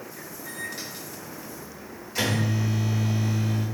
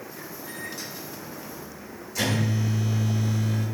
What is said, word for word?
(no speech)